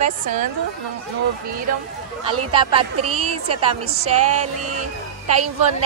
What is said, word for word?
Conversando, não, não ouviram? Ali tá a Patrícia, tá a Michele, tá a Ivone.